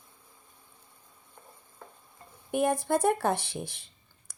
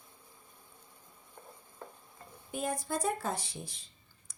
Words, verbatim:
পেঁয়াজ ভাজার কাজ শেষ।